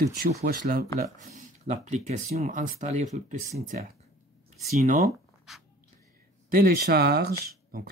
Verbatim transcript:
تشوف واش لابليكاسيون مانستاليه في البي سي نتاعك. سينو تيليشارج دونك